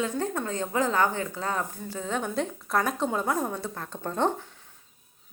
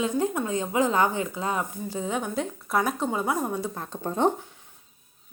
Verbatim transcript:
இருந்து நம்ம எவ்வளோ லாபம் எடுக்கலாம் அப்படின்றத வந்து கணக்கு மூலமாக நம்ம வந்து பார்க்க போகிறோம்.